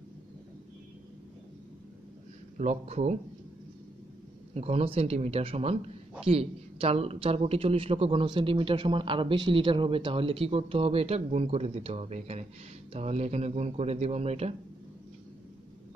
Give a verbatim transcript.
লক্ষ ঘন সেন্টিমিটার সমান কি চার চার কোটি চল্লিশ লক্ষ ঘন সেন্টিমিটার সমান আরও বেশি লিটার হবে, তাহলে কি করতে হবে, এটা গুণ করে দিতে হবে এখানে। তাহলে এখানে গুণ করে দেব আমরা এটা